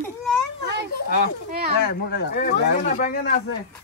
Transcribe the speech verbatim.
এই মুখ গেল এই ব্যাঙেনা ব্যাঙেনা আছে